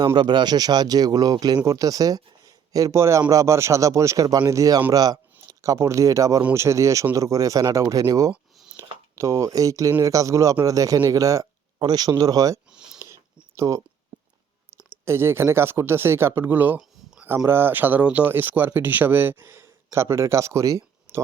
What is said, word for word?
আমরা ব্রাশের সাহায্যে এগুলো ক্লিন করতেছে। এরপরে আমরা আবার সাদা পরিষ্কার পানি দিয়ে আমরা কাপড় দিয়ে এটা আবার মুছে দিয়ে সুন্দর করে ফেনাটা উঠে নিব। তো এই ক্লিনের কাজগুলো আপনারা দেখেন, এগুলা অনেক সুন্দর হয়। তো এই যে এখানে কাজ করতেছে এই কার্পেটগুলো আমরা সাধারণত স্কোয়ার ফিট হিসাবে কার্পেটের কাজ করি।